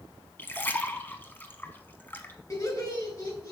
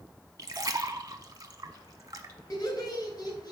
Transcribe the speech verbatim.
(no speech)